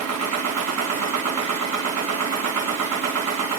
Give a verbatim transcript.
(no speech)